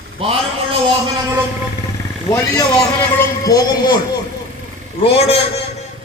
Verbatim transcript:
ഭാരമുള്ള വാഹനങ്ങളും വലിയ വാഹനങ്ങളും പോകുമ്പോൾ റോഡ്